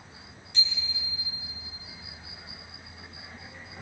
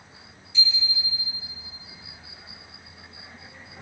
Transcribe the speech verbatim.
(no speech)